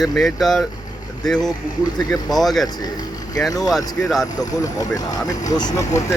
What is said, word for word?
যে মেয়েটার দেহ পুকুর থেকে পাওয়া গেছে, কেন আজকে রাত দখল হবে না? আমি প্রশ্ন করতে